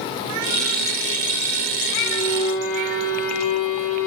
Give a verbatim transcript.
(no speech)